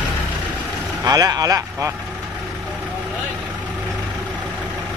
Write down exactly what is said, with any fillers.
เอาละเอาละพอ